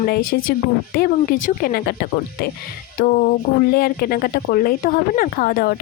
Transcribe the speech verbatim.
আমরা এসেছি ঘুরতে এবং কিছু কেনাকাটা করতে। তো ঘুরলে আর কেনাকাটা করলেই তো হবে না, খাওয়া দাওয়াটা